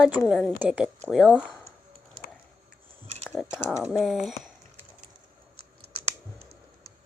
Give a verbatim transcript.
주면 되겠고요. 그 다음에